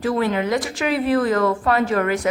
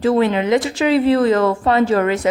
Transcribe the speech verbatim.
Doing a literature review, you'll find your research